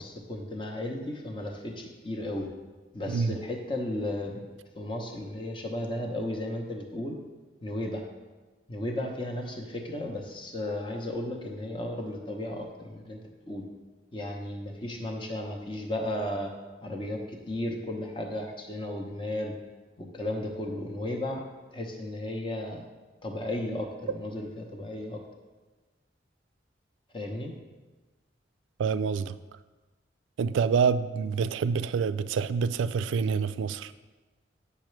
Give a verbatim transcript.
بس كنت مع عيلتي فما لفتش كتير قوي. بس مم. الحتة اللي في مصر اللي هي شبه دهب قوي زي ما انت بتقول، نويبع. نويبع فيها نفس الفكرة، بس آه، عايز اقول لك ان هي اقرب للطبيعة اكتر من اللي انت بتقوله. يعني مفيش ممشى، مفيش بقى عربيات كتير، كل حاجة حسينة وجمال والكلام ده كله. نويبع تحس ان هي طبيعية اكتر، المناظر اللي فيها طبيعية اكتر. فاهمني؟ فاهم قصدك. انت بقى بتحب تح- بتحب تسافر فين هنا في مصر؟